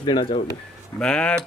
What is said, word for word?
देना चाहोगे? मैं